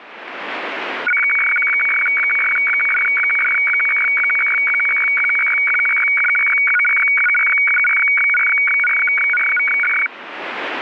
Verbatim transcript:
(no speech)